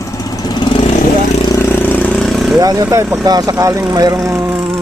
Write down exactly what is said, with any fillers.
Kaya nyo tayo, pagka sakaling mayroong